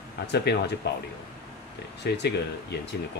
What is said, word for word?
啊，这边的话就保留。对，所以这个眼镜的光。